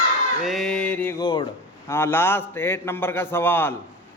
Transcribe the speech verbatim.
Very good. हाँ, last eight number का सवाल।